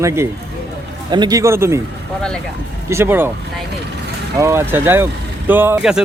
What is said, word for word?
নাকি এমনি কি করো তুমি? পড়ালেখা। কিসে পড়ো? নাইনে। ও আচ্ছা, যাই হোক, তো ঠিক আছে।